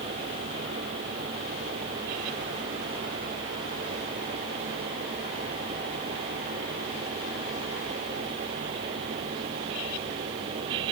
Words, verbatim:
(no speech)